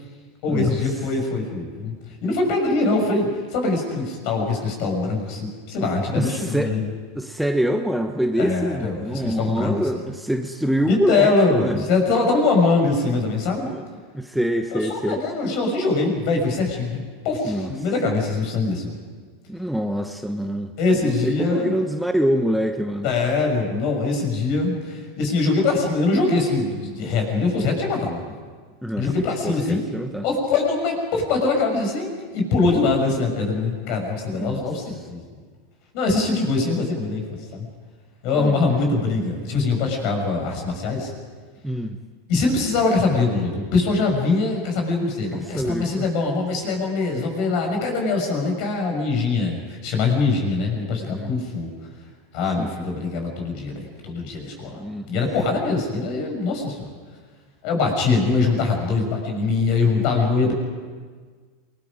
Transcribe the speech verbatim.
Ou esse dia foi, foi, foi. E não foi pedrinha, não, foi. Sabe aquele cristal, aquele cristal branco? Sei lá, antes Sé... Sério, mano? Foi desse? É, esse cristal branco. Você destruiu o tela, mano. Você tava numa manga assim, mais ou menos, sabe? Sei, sei, eu sei. Eu só no chão, assim, joguei, velho, foi certinho. Puf, no meio da cabeça, no sangue desse. Nossa, mano. Esse dia. Ele não desmaiou, moleque, mano. É, não, esse dia. Assim, eu joguei pra cima, eu não joguei assim de reto, se eu fosse reto, tinha matado. Uhum. Eu joguei pra cima assim, ou foi no meio, puf, bateu na cabeça assim e pulou de lado assim na pedra. Caramba, você vai dar os. Não, esse tipo de coisa assim eu fazia muito, sabe? Eu arrumava muita briga. Tipo assim, eu praticava artes marciais hum. e sempre precisava caçar briga comigo. O pessoal já vinha caçar briga com você. Vamos ver se é bom, vamos ver se é bom mesmo, vamos ver lá. Vem cá, Danielson, vem cá, ninjinha. Chamava de ninjinha, né? Eu praticava Kung Fu. Ah, meu filho, eu brigava todo dia, velho. Todo dia na escola. E era porrada mesmo. Era, nossa senhora. Aí eu batia ali, eu juntava dois, batia em mim, aí eu juntava e eu ia.